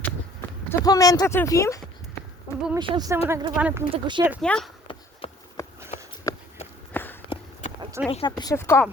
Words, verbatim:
Kto pamięta ten film? On był miesiąc temu nagrywany piątego sierpnia. A to niech napisze w kom.